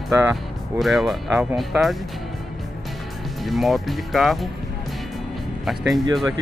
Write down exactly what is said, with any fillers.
Tá por ela à vontade, de moto e de carro, mas tem dias aqui